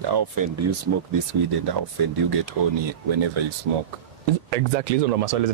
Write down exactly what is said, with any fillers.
How often do you smoke this weed and how often do you get horny whenever you smoke? Exactly, hizo ndo maswali